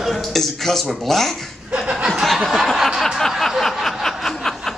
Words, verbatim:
Is it because we're black?